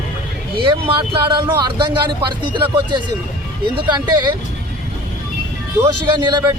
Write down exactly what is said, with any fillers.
ఏం మాట్లాడాలనో అర్థం కాని పరిస్థితులకు వచ్చేసింది. ఎందుకంటే దోషిగా నిలబెట్టి